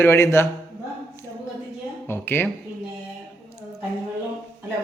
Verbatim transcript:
പരിപാടി എന്താ? ഓക്കെ.